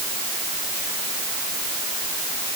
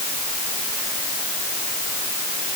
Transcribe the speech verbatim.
(no speech)